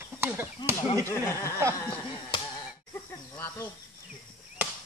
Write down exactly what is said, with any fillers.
Latuk.